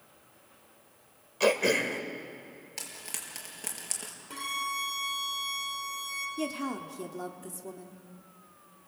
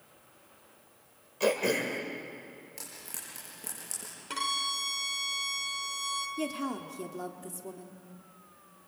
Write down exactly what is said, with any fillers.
Yet how he had loved this woman.